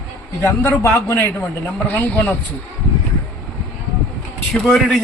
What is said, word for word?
ఇది అందరూ బాగా కొనేటువంటి నెంబర్ వన్ కొనొచ్చు. శివరుడి